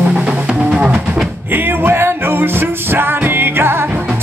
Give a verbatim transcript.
He wear no shoes, shiny guy.